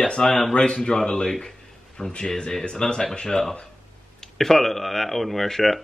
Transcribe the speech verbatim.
Yes, I am racing driver Luke from Cheers Ears, and then I take my shirt off. If I look like that, I wouldn't wear a shirt.